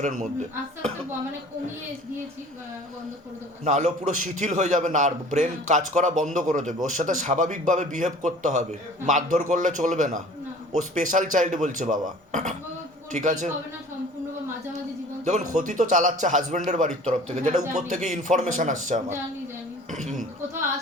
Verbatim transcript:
মধ্যে নাহলে পুরো শিথিল হয়ে যাবে, নার্ভ ব্রেন কাজ করা বন্ধ করে দেবে। ওর সাথে স্বাভাবিকভাবে বিহেভ করতে হবে, মারধর করলে চলবে না। ও স্পেশাল চাইল্ড বলছে বাবা, ঠিক আছে? দেখুন ক্ষতি তো চালাচ্ছে হাজবেন্ডের বাড়ির তরফ থেকে, যেটা উপর থেকে ইনফরমেশন আসছে আমার।